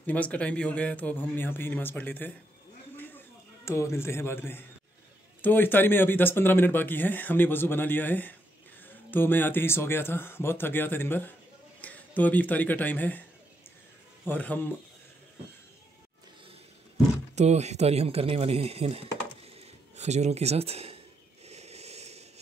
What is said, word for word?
नमाज का टाइम भी हो गया है, तो अब हम यहाँ पे ही नमाज़ पढ़ लेते हैं, तो मिलते हैं बाद में। तो इफ्तारी में अभी दस पंद्रह मिनट बाकी है। हमने वज़ू बना लिया है, तो मैं आते ही सो गया था, बहुत थक गया था दिन भर। तो अभी इफ्तारी का टाइम है और हम तो इफ्तारी हम करने वाले हैं इन खजूरों के साथ।